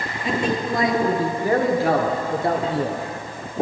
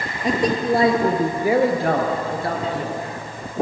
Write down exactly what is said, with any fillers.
I think life would be very dull without Neil.